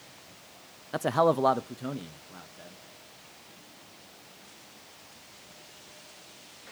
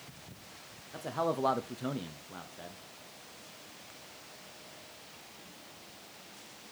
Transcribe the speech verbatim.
That's a hell of a lot of plutonium, Cloud said.